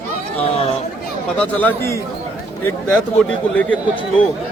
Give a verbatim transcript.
आ, पता चला कि एक डेथ बॉडी को लेके कुछ लोग